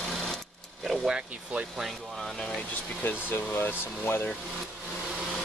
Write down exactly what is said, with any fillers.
Got a wacky flight plan going on tonight just because of uh, some weather.